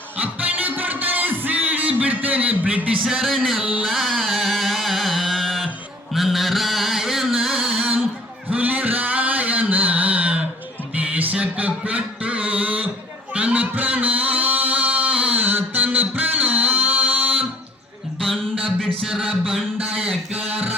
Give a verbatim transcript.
ಅಪ್ಪನೇ ಕೊಡ್ತಾರೆ ಸೀಳಿ ಬಿಡ್ತೇನೆ ಬ್ರಿಟಿಷರನ್ನೆಲ್ಲ ನನ್ನ ರಾಯನ ಹುಲಿ ರಾಯನ ದೇಶಕ್ಕೆ ಕೊಟ್ಟು ತನ್ನ ಪ್ರಾಣ ತನ್ನ ಪ್ರಾಣ ಬಂಡ ಬ್ರಿಟಿಷರ ಬಂಡ ಯಾಕಾರ